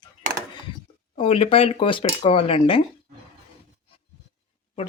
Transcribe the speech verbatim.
ఉల్లిపాయలు కోసి పెట్టుకోవాలండి. ఇప్పుడు